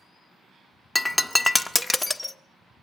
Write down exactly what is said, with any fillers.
(no speech)